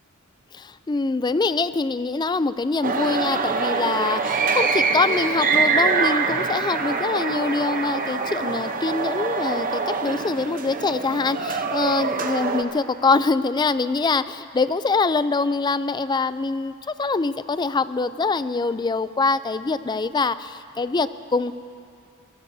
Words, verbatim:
Ừm, với mình ấy thì mình nghĩ nó là một cái niềm vui nha, tại vì là không chỉ con mình học được đâu, mình cũng sẽ học được rất là nhiều điều mà cái chuyện, ờ, kiên nhẫn và cái cách đối xử với một đứa trẻ chẳng hạn. Ờ, ờ, mình chưa có con, thế nên là mình nghĩ là đấy cũng sẽ là lần đầu mình làm mẹ và mình chắc chắn là mình sẽ có thể học được rất là nhiều điều qua cái việc đấy và cái việc cùng